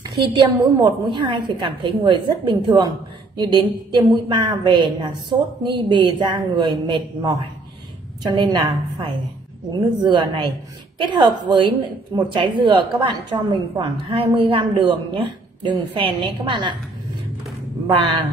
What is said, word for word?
Khi tiêm mũi một, mũi hai thì cảm thấy người rất bình thường, nhưng đến tiêm mũi ba về là sốt, ni bì ra người, mệt mỏi, cho nên là phải uống nước dừa này. Kết hợp với một trái dừa các bạn cho mình khoảng hai mươi gam đường nhé, đừng phèn đấy các bạn ạ. Và